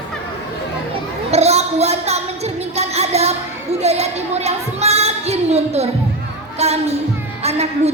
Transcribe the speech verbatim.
Perlakuan tak mencerminkan adab budaya timur yang semakin luntur. Kami, anak muda